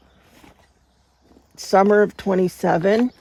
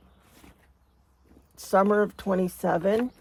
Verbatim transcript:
summer of twenty-seven.